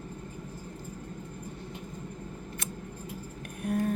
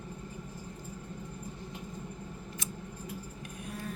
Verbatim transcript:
(no speech)